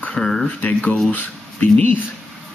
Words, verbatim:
curve that goes beneath